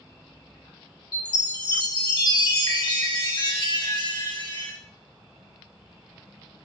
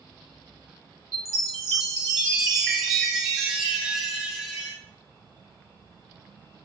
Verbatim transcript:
(no speech)